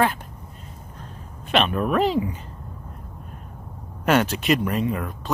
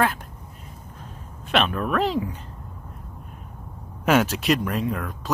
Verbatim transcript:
Crap. Found a ring. Uh, it's a kid ring or